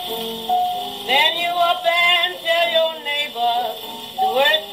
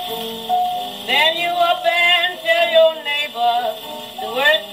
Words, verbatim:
Then you up and tell your neighbor the worst